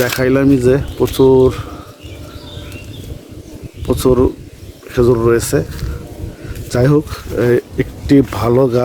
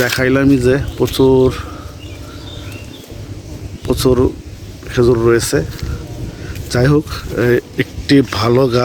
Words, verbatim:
দেখাইলামই যে প্রচুর প্রচুর খেজুর রয়েছে। যাই হোক, একটি ভালো গাছ